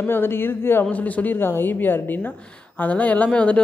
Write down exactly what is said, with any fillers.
எல்லாமே வந்துட்டு இருக்குது அப்படின்னு சொல்லி சொல்லியிருக்காங்க ஈபிஆர்டின்னா. அதெல்லாம் எல்லாமே வந்துட்டு